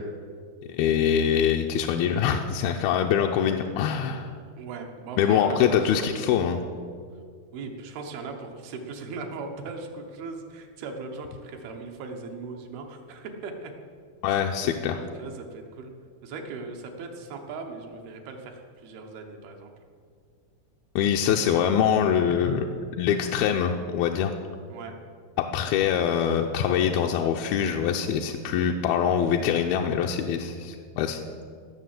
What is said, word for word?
et t'es sur une île. C'est quand même un bel inconvénient. Ouais, bon Mais bon, après, après, t'as tout ce qu'il te faut, hein. oui, puis je pense qu'il y en a pour qui c'est plus un avantage qu'autre chose. Tu sais, il y a plein de gens qui préfèrent mille fois les animaux aux humains. Ouais, c'est clair. Donc là, ça peut être cool. C'est vrai que ça peut être sympa, mais je me verrais pas le faire plusieurs années, par exemple. Oui, ça, c'est vraiment le l'extrême, on va dire. Ouais, Après, euh, travailler dans un refuge, ouais, c'est c'est plus parlant ou vétérinaire, mais là, c'est c'est- ouais, c'est-